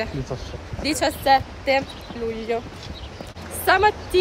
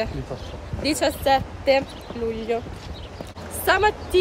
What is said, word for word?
diciassette luglio. Stamattina